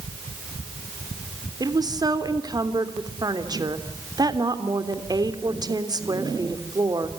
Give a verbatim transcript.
It was so encumbered with furniture that not more than eight or ten square feet of floor